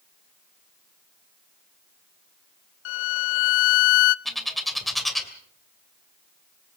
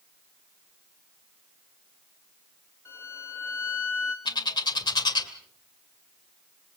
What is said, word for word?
(no speech)